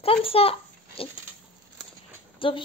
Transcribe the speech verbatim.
Comme ça. Donc